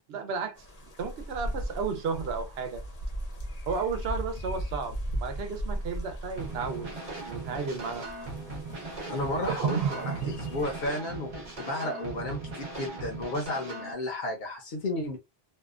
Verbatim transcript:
لا بالعكس، انت ممكن تلعب بس اول شهر او حاجه. هو اول شهر بس هو الصعب، بعد كده جسمك هيبدا بقى يتعود يتعامل معاه. انا مره حاولت قعدت اسبوع فعلا وكنت بعرق وبنام كتير جدا وبزعل من اقل حاجه، حسيت اني